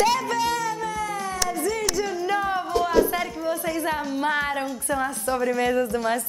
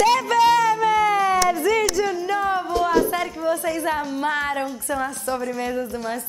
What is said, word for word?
T V Mers! Vídeo novo! A série que vocês amaram, que são as sobremesas do Masterchef.